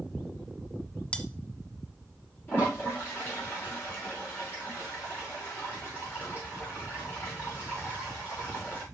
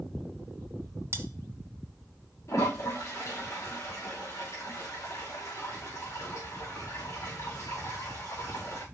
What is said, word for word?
(no speech)